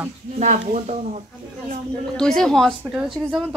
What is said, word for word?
না বউ তো তুই সে হসপিটালে ছিলিস যখন